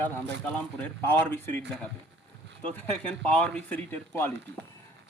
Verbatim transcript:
ধানবাই কালামপুরের পাওয়ার বিক্সের ইট দেখাতে। তো দেখেন পাওয়ার বিক্সের ইটের কোয়ালিটি,